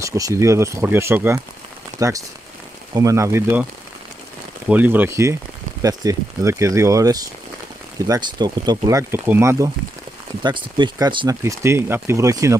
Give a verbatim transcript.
είκοσι δύο εδώ στο χωριό Σόκα. Κοιτάξτε, έχουμε ένα βίντεο. Πολύ βροχή, πέφτει εδώ και δύο ώρες. Κοιτάξτε το κοτόπουλάκι, το κομμάντο. Κοιτάξτε που έχει κάτσει να κρυφτεί από τη βροχή, να